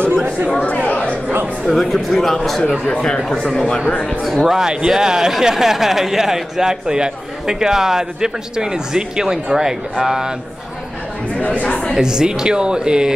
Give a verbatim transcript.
The complete opposite of your character from The Librarians. Right, yeah, yeah, yeah, exactly. I think uh, the difference between Ezekiel and Greg, um, Ezekiel is